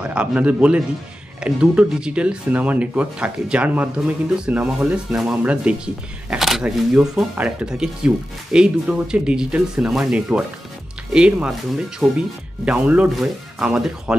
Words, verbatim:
আপনাদের বলে দিই, দুটো ডিজিটাল সিনেমা নেটওয়ার্ক থাকে যার মাধ্যমে কিন্তু সিনেমা হলে সিনেমা আমরা দেখি। একটা থাকে ইউএফও আর একটা থাকে কিউব। এই দুটো হচ্ছে ডিজিটাল সিনেমা নেটওয়ার্ক। এর মাধ্যমে ছবি ডাউনলোড হয়ে আমাদের হলে